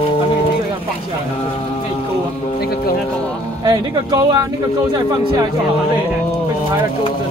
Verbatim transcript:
把那个这样放下来，那一钩啊，那个钩，哎，那个钩啊，那个钩再放下来就好了。对，为什么还要钩着？